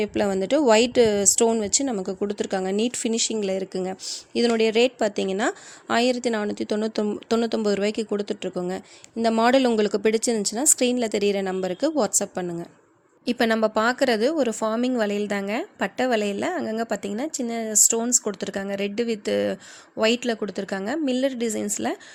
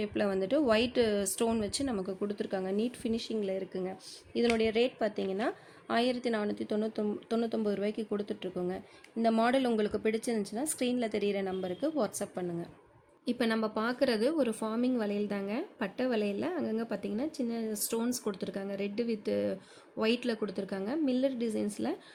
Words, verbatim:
ஷேப்பில் வந்துட்டு white stone வச்சு நமக்கு கொடுத்துருக்காங்க. நீட் ஃபினிஷிங்கில் இருக்குங்க. இதனுடைய ரேட் பார்த்தீங்கன்னா ஆயிரத்தி நானூற்றி தொண்ணூத்தொம் தொண்ணூத்தொம்பது ரூபாய்க்கு கொடுத்துட்ருக்கோங்க. இந்த மாடல் உங்களுக்கு பிடிச்சிருந்துச்சுன்னா ஸ்க்ரீனில் தெரிகிற நம்பருக்கு வாட்ஸ்அப் பண்ணுங்கள். இப்போ நம்ம பார்க்குறது ஒரு ஃபார்மிங் வளையல் தாங்க. பட்டை வளையலில் அங்கங்கே பார்த்திங்கன்னா சின்ன ஸ்டோன்ஸ் கொடுத்துருக்காங்க. ரெட்டு வித் ஒயிட்டில் கொடுத்துருக்காங்க. மில்லர் டிசைன்ஸில்